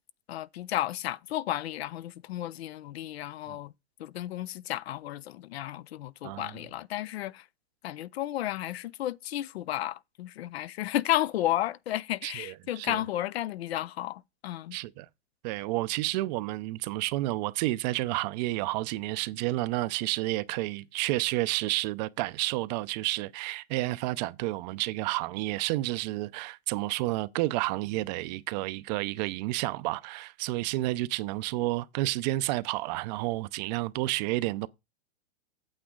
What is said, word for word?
呃，比较想做管理，然后就是通过自己的努力，然后就是跟公司讲啊，或者怎么怎么样，然后最后做管理啊，了。但是感觉中国人还是做技术吧，就是还是干活儿，对，就干是是。活儿干的比较好。嗯。是的，对，我其实我们怎么说呢？我自己在这个行业有好几年时间了，那其实也可以确确实实的感受到，就是 A I 发展对我们这个行业，甚至是怎么说呢，各个行业的一个一个一个影响吧。所以现在就只能说跟时间赛跑了，然后尽量多学一点东